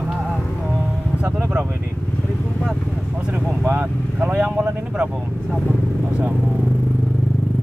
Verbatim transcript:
Oh, satunya berapa ini? seribu empat. Oh, seribu empat. Kalau yang molen ini berapa, Om? Sama. Oh, sama.